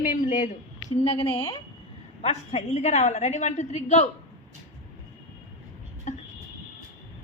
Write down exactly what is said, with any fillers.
ఏం లేదు, చిన్నగానే బాగా స్టైల్గా రావాలి. Ready, one two three go.